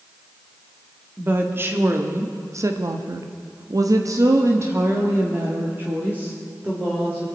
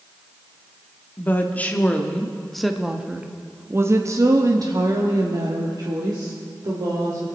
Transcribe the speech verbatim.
"But surely," said Lawford, "was it so entirely a matter of choice, the laws of